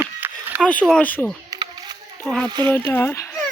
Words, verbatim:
আসো আসো। তো হাতের ওইটা